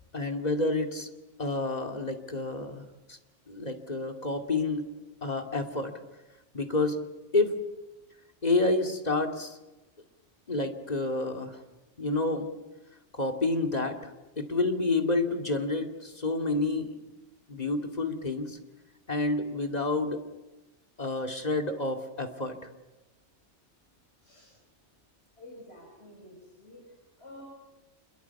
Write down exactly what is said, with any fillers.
and whether it's uh, like uh, s- like uh, copying uh, effort, because if A I starts like uh, you know copying that, it will be able to generate so many beautiful things and without a shred of effort. Exactly, you see. Uh,